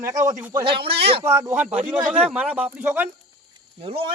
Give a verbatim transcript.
મેકાવતી ઉપર છે. હમણાં ડોહાન ભાજી નો છે મારા બાપની છોકન મેલો